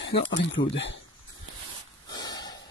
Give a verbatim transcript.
No, include.